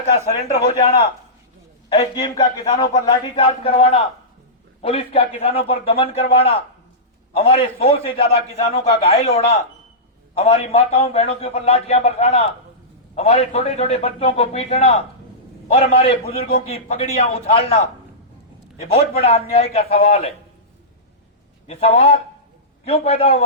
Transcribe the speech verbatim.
का सरेंडर हो जाना, एसडीएम का किसानों पर लाठीचार्ज करवाना, पुलिस का किसानों पर दमन करवाना, हमारे सौ से ज्यादा किसानों का घायल होना, हमारी माताओं बहनों के ऊपर लाठियां बरसाना, हमारे छोटे छोटे बच्चों को पीटना और हमारे बुजुर्गों की पगड़ियां उछालना, ये बहुत बड़ा अन्याय का सवाल है। ये सवाल क्यों पैदा हुआ?